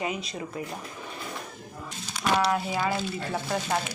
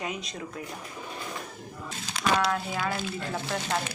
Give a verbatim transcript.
ऐंशी रुपयाला. हा आहे आळंदीतला प्रसाद.